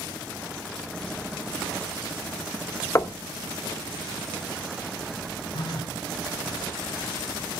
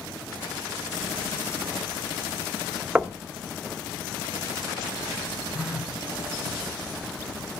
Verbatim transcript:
(no speech)